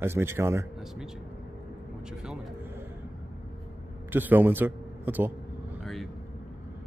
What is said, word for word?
Nice to meet you, Connor. Nice to meet you. What you filming? Just filming, sir. That's all. Are you